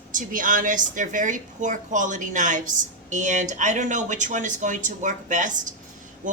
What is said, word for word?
To be honest, they're very poor quality knives, and I don't know which one is going to work best.